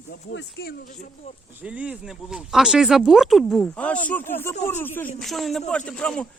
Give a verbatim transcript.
Ой, скинули забор. Желізне було все. А ще й забор тут був? А що тут забор? Що не бачите, прямо